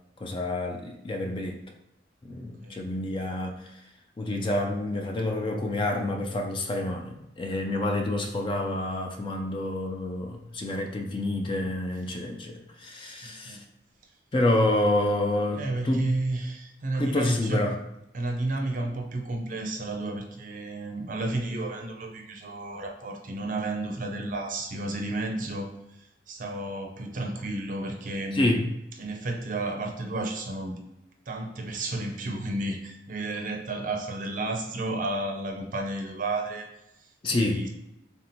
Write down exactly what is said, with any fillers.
cosa gli avrebbe detto. Mm, Cioè, quindi ha- utilizzava mio fratello proprio come arma per farlo stare male. E mio padre tipo sfogava fumando sigarette infinite, eccetera, eccetera. Eh, Però tu- perché è una tutto si dinamica, cioè, supera. è una dinamica un po' più complessa la tua, perché alla fine io avendo proprio chiuso rapporti, non avendo fratellastri, cose di mezzo, stavo più tranquillo perché Sì, in effetti dalla parte tua ci sono tante persone in più, quindi devi dare retta al, al fratellastro, alla compagna di tuo padre, devi, sì.